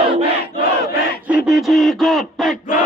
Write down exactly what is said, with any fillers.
Go back, go back. C B G, go back, go